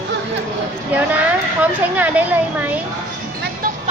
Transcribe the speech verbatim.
เดี๋ยวนะพร้อมใช้งานได้เลยไหม